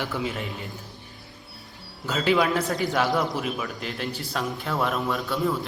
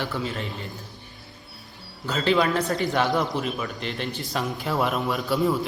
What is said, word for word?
कमी राहिली आहेत. घरटी बांधण्यासाठी जागा अपुरी पडते, त्यांची संख्या वारंवार कमी होते.